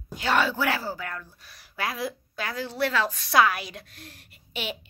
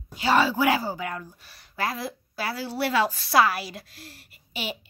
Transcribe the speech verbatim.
yeah, whatever, but I would rather, rather live outside and,